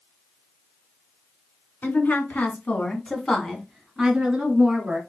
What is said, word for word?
And from half past four till five, either a little more work